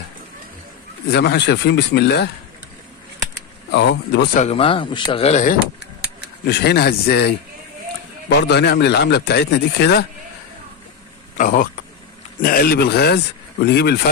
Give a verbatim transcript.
زي ما احنا شايفين بسم الله اهو. دي بصوا يا جماعه مش شغاله اهي. نشحنها ازاي؟ برضه هنعمل العمله بتاعتنا دي كده اهو. نقلب الغاز ونجيب الفحم